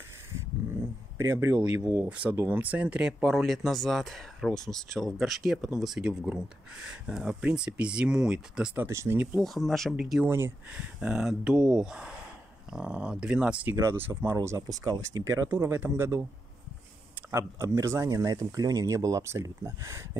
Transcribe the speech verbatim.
Приобрел его в садовом центре пару лет назад. Рос он сначала в горшке, а потом высадил в грунт. В принципе, зимует достаточно неплохо в нашем регионе. До двенадцати градусов мороза опускалась температура в этом году. Обмерзания на этом клене не было абсолютно.